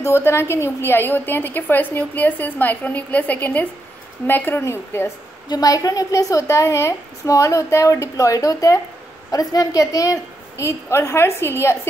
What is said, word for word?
दो तरह के न्यूक्लियाई होते हैं, ठीक है। First nucleus is micronucleus, second is macronucleus. जो माइक्रोन्यूक्लियस होता है स्मॉल होता है और डिप्लॉयड होता है, और इसमें हम कहते हैं और हर सीलिया